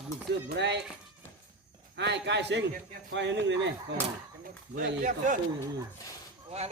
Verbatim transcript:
บุญซื้อบุไรไอ้กายซิงคอยนึงเลยไหมก็บุไรก็ตู้